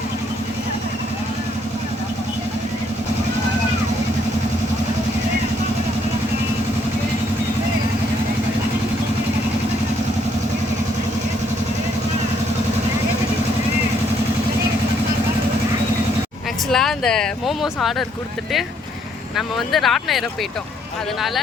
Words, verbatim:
ஆக்சுவலாக அந்த மோமோஸ் ஆர்டர் கொடுத்துட்டு நம்ம வந்து ராட்னம் ஏற போயிட்டோம். அதனால